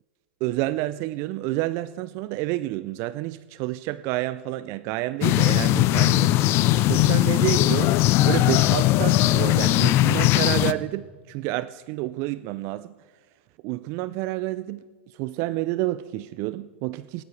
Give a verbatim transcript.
Özel derse gidiyordum. Özel dersten sonra da eve geliyordum. Zaten hiçbir çalışacak gayem falan, yani gayem değil de enerjim vardı. Sosyal medyaya giriyorum. Böyle beş altı saat sürüyor. Yani uykumdan feragat edip, çünkü ertesi günde okula gitmem lazım. Uykumdan feragat edip sosyal medyada vakit geçiriyordum. Vakit